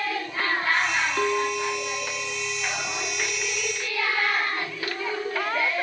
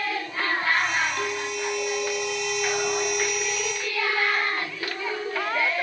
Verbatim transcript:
(no speech)